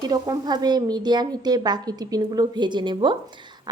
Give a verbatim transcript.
কীরকমভাবে মিডিয়াম হিটে বাকি টিফিনগুলো ভেজে নেব।